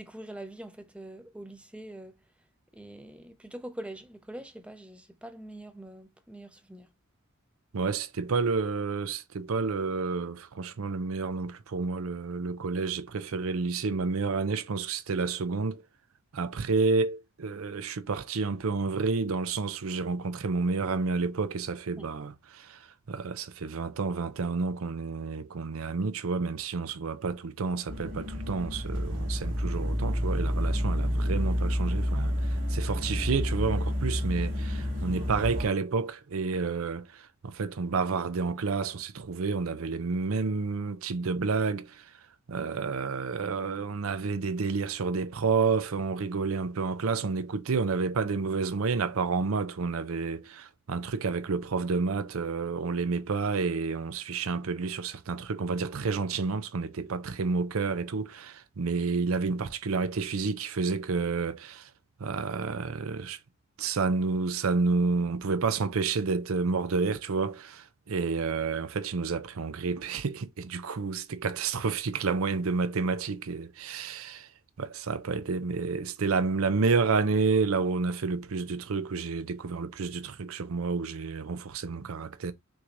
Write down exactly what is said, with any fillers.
découvrir la vie en fait euh, au lycée euh, et plutôt qu'au collège. Le collège, je sais pas, j'ai- c'est pas le meilleur, me- meilleur souvenir. Ouais, c'était pas le, c'était pas le, franchement, le meilleur non plus pour moi, le, le collège. J'ai préféré le lycée. Ma meilleure année, je pense que c'était la seconde. Après, euh, je suis parti un peu en vrille dans le sens où j'ai rencontré mon meilleur ami à l'époque et ça fait, bah, euh, ça fait vingt ans, vingt et un ans qu'on est, qu'on est amis, tu vois, même si on se voit pas tout le temps, on s'appelle pas tout le temps, on se, on s'aime toujours autant, tu vois, et la relation, elle a vraiment pas changé. Enfin, c'est fortifié, tu vois, encore plus, mais on est pareil qu'à l'époque et, euh, en fait, on bavardait en classe, on s'est trouvés, on avait les mêmes types de blagues, euh, on avait des délires sur des profs, on rigolait un peu en classe, on écoutait, on n'avait pas des mauvaises moyennes, à part en maths où on avait un truc avec le prof de maths, euh, on l'aimait pas et on se fichait un peu de lui sur certains trucs, on va dire très gentiment parce qu'on n'était pas très moqueur et tout, mais il avait une particularité physique qui faisait que euh, je- ça nous, ça nous, on pouvait pas s'empêcher d'être mort de rire, tu vois. Et euh, en fait, il nous a pris en grippe et, et du coup, c'était catastrophique la moyenne de mathématiques. Et, ouais, ça a pas aidé, mais c'était la, la meilleure année, là où on a fait le plus de trucs, où j'ai découvert le plus de trucs sur moi, où j'ai renforcé mon caractère.